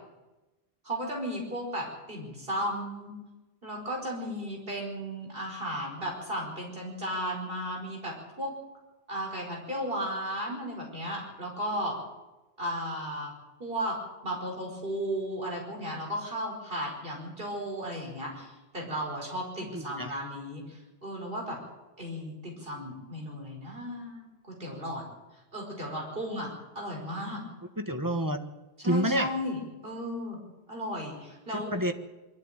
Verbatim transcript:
เขาก็จะมีพวกแบบติ่มซำแล้วก็จะมีเป็นอาหารแบบสั่งเป็นจานๆมามีแบบพวกอ่าไก่ผัดเปรี้ยวหวานอะไรแบบเนี้ยแล้วก็อ่าพวกมาโปโทฟูอะไรพวกเนี้ยแล้วก็ข้าวผัดหยางโจวอะไรอย่างเงี้ยแต่เราอะชอบติ่มอืมครัซำบร้านนี้เออเราว่าแบบไอ้ติ่มซำเมนูอะไรนะก๋วยเตี๋ยวหลอดเออก๋วยเตี๋ยวหลอดกุ้งอะอร่อยมากอุ๊ยก๋วยเตี๋ยวหลอดจใชริงเปล่าเนี่่ยๆเอออร่อยแล้ว แล้วประเด็น